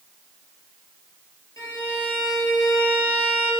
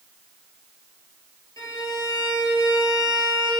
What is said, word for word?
(no speech)